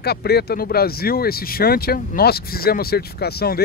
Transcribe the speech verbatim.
Preta no Brasil, esse Shantia, nós que fizemos a certificação dele.